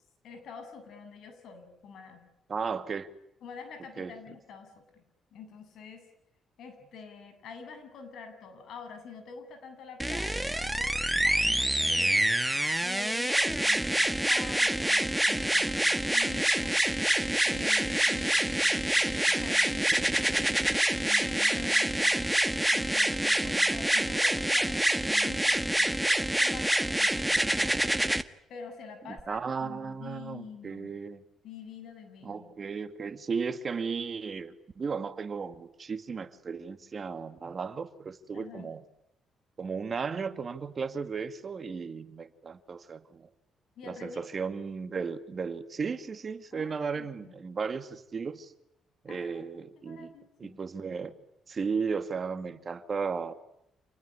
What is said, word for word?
El estado Sucre, donde yo soy, Cumaná. Ah, ok. Cumaná es la Ok, capital del estado Sucre. Entonces, este, ahí vas a encontrar todo. Ahora, si no te gusta tanto la playa, pero se la pasa ah, ok. divino, divino, divino. Ok, ok. Sí, es que a mí, digo, no tengo muchísima experiencia nadando, pero estuve Ajá. como, como un año tomando clases de eso y me encanta, o sea, como ¿Y la aprendiste? sensación del, del... Sí, sí, sí, sé Ah, nadar bueno. en, en varios estilos Ah, bueno, eh, qué y, maravilla, y sí. pues me... Sí, o sea, me encanta